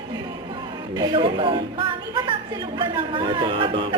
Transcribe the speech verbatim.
Hello po. Mami, patapsilog ka naman. Ito, habang